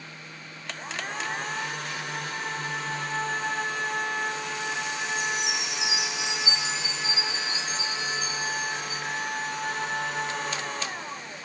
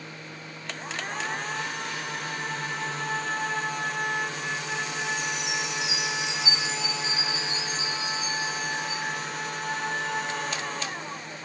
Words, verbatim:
(no speech)